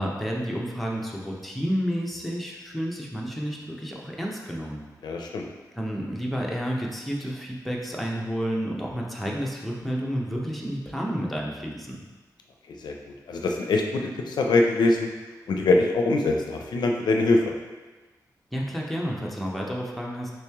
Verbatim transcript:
Aber werden die Umfragen zu routinemäßig, fühlen sich manche nicht wirklich auch ernst genommen. Ja, das stimmt. Dann lieber eher gezielte Feedbacks einholen und auch mal zeigen, dass die Rückmeldungen wirklich in die Planung mit einfließen. Okay, sehr gut. Also das sind echt gute Tipps dabei gewesen und die werde ich auch umsetzen. Aber vielen Dank für deine Hilfe. Ja, klar, gerne. Und falls du noch weitere Fragen hast,